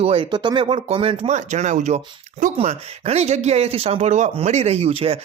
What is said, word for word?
હોય તો તમે પણ કોમેન્ટમાં જણાવજો। ટૂંકમાં ઘણી જગ્યાએથી સાંભળવા મળી રહ્યું છે